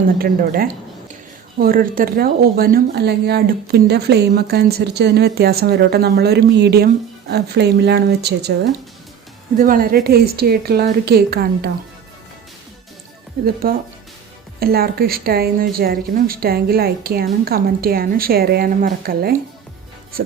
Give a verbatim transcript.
വന്നിട്ടുണ്ട് ഇവിടെ. ഓരോരുത്തരുടെ ഓവനും അല്ലെങ്കിൽ അടുപ്പിൻ്റെ ഫ്ലെയിമൊക്കെ അനുസരിച്ച് അതിന് വ്യത്യാസം വരും കേട്ടോ. നമ്മളൊരു മീഡിയം ഫ്ലെയിമിലാണ് വെച്ചത്. ഇത് വളരെ ടേസ്റ്റി ആയിട്ടുള്ള ഒരു കേക്കാണ് കേട്ടോ. ഇതിപ്പോൾ എല്ലാവർക്കും ഇഷ്ടമായി എന്ന് വിചാരിക്കുന്നു. ഇഷ്ടമായെങ്കിൽ ലൈക്ക് ചെയ്യാനും കമൻറ്റ് ചെയ്യാനും ഷെയർ ചെയ്യാനും മറക്കല്ലേ.